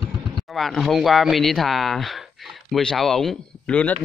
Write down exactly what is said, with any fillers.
Các bạn, hôm qua mình đi thả mười sáu ống, luôn rất